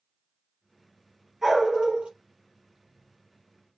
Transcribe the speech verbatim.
(no speech)